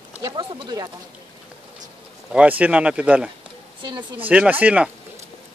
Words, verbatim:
Я просто буду рядом. Давай сильно на педали. Сильно, сильно. Сильно, сильно.